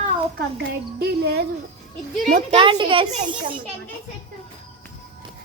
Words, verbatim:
ఒక గడ్డి లేదు.